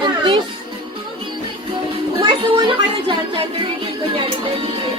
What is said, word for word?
Please, umayos na muna kayo dyan. Chandler, rin ko niya rin.